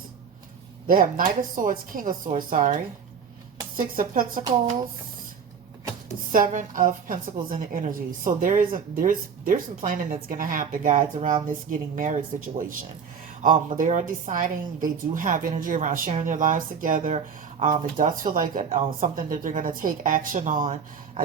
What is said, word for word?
They have Knight of Swords, King of Swords, sorry. Six of Pentacles, Seven of Pentacles in the energy. So there isn't there's there's some planning that's gonna happen, guys, around this getting married situation. Um, they are deciding, they do have energy around sharing their lives together. Um, it does feel like uh, something that they're gonna take action on.